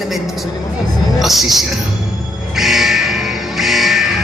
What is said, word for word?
Así se hará.